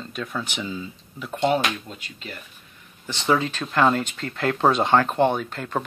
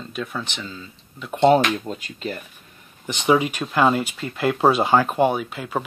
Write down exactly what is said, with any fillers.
difference in the quality of what you get. This thirty-two pound H P paper is a high quality paper.